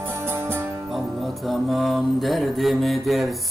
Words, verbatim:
Anlatamam derdimi dersin